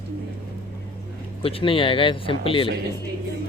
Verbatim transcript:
कुछ नहीं आएगा, ऐसे सिंपल ही लिखें।